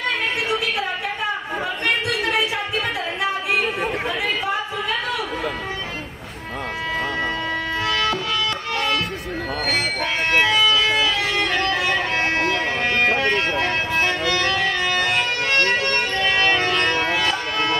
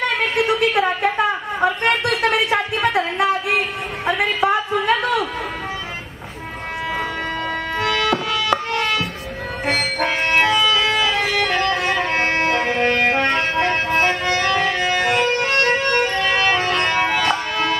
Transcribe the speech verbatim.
दुखी करा क्या था और फिर तो इसने मेरी छाती में धरना आ गई और मेरी बात सुन ले तू।